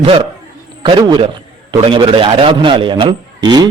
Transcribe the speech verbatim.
ബുദ്ധർ, കരൂരർ തുടങ്ങിയവരുടെ ആരാധനാലയങ്ങൾ ഈ